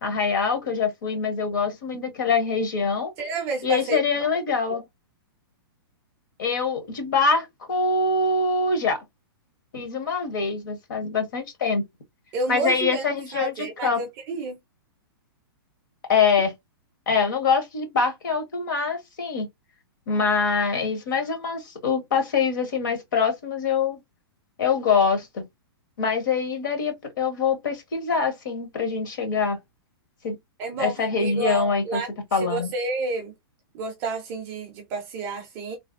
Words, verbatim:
Arraial, que eu já fui, mas eu gosto muito daquela região. Você já viu esse E aí passeio? seria legal. Eu, de barco, já. Fiz uma vez, mas faz bastante tempo. Eu Mas morro de aí essa medo de região de fazer, mas eu Campos. queria. É, é, eu não gosto de barco em alto mar, sim. Mas, mas umas, o passeios assim mais próximos eu, eu gosto. Mas aí daria, pra- eu vou pesquisar assim pra gente chegar se- É bom, essa região igual aí que você lá, tá se falando. você gostar assim de, de passear assim,